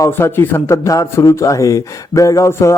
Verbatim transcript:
पावसाची संततधार सुरूच आहे। बेळगावसह